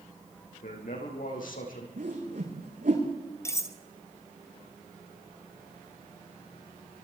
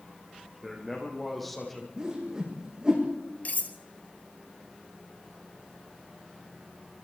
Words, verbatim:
There never was such a...